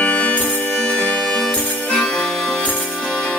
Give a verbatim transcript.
(no speech)